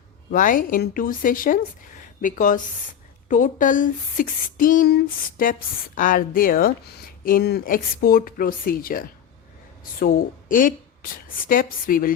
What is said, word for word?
Why in two sessions? Because total sixteen steps are there in export procedure. So eight steps we will